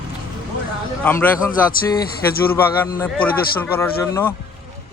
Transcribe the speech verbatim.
আমরা এখন যাচ্ছি খেজুর বাগান পরিদর্শন করার জন্য।